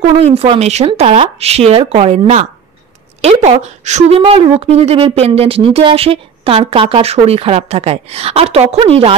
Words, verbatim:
কোনো ইনফরমেশন তারা শেয়ার করেন না। এরপর সুবিমল রুক্মিণী দেবীর পেন্ডেন্ট নিতে আসে তার কাকার শরীর খারাপ থাকায়, আর তখনই